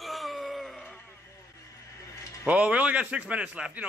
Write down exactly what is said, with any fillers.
Well, we only got six minutes left, you know.